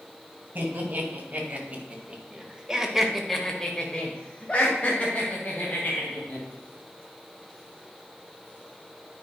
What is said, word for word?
(no speech)